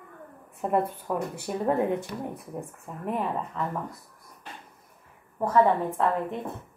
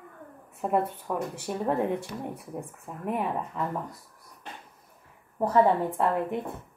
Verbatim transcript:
სადაც ვცხოვრობდი, შეიძლება დედაჩემმა იცოდეს გზა, მე არა, არ მახსოვს. მოხდა მე წავედით